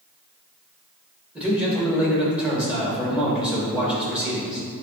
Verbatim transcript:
The two gentlemen lingered at the turnstile for a moment or so to watch his proceedings.